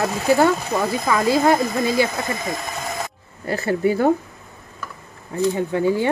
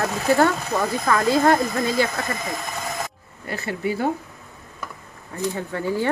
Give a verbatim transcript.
قبل كده واضيف عليها الفانيليا في اخر حاجه. اخر بيضه عليها الفانيليا.